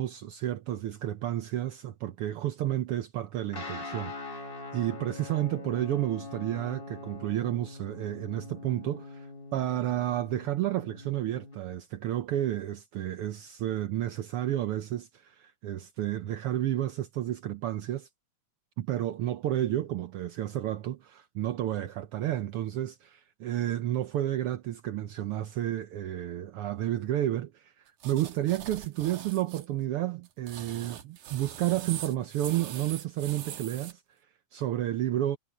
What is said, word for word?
ciertas discrepancias porque justamente es parte de la intención. Y precisamente por ello me gustaría que concluyéramos eh, en este punto para dejar la reflexión abierta. Este, creo que este, es eh, necesario a veces este, dejar vivas estas discrepancias, pero no por ello, como te decía hace rato, no te voy a dejar tarea. Entonces, eh, no fue de gratis que mencionase eh, a David Graeber. Me gustaría que si tuvieses la oportunidad, eh, buscaras información, no necesariamente que leas, sobre el libro